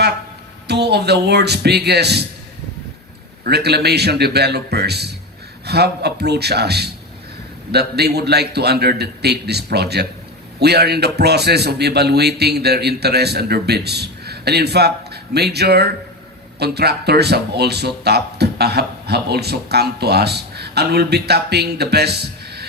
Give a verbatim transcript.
Two of the world's biggest reclamation developers have approached us that they would like to undertake this project. We are in the process of evaluating their interest and their bids. And in fact, major contractors have also tapped, uh, have, have also come to us and will be tapping the best